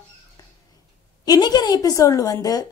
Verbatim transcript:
இன்னைக்கு எபிசோட்ல வந்து